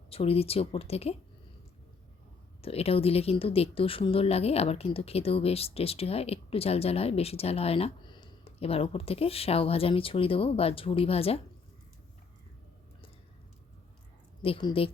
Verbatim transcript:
ছড়িয়ে দিচ্ছি ওপর থেকে। তো এটাও দিলে কিন্তু দেখতেও সুন্দর লাগে, আবার কিন্তু খেতেও বেশ টেস্টি হয়, একটু ঝাল ঝাল হয়, বেশি ঝাল হয় না। এবার ওপর থেকে স্যাও ভাজা আমি ছড়িয়ে দেবো বা ঝুড়ি ভাজা। দেখুন দেখ